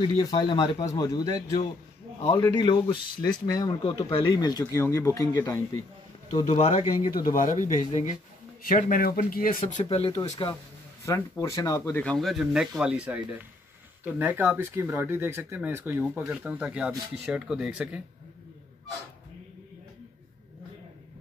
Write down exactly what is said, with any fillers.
PDF file हमारे पास मौजूद है। जो ऑलरेडी लोग उस लिस्ट में हैं उनको तो पहले ही मिल चुकी होंगी बुकिंग के टाइम पे, तो दोबारा कहेंगे तो दोबारा भी भेज देंगे। शर्ट मैंने ओपन की है। सबसे पहले तो इसका फ्रंट पोर्शन आपको दिखाऊंगा जो नेक वाली साइड है। तो नेक आप इसकी एम्ब्रॉयडरी देख सकते हैं। मैं इसको यूं पकड़ता हूं ताकि आप इसकी शर्ट को देख सकें।